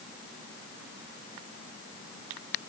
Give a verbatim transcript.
(no speech)